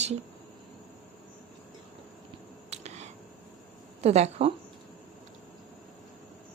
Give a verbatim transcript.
তো দেখো